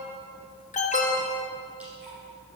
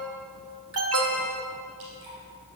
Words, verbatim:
(no speech)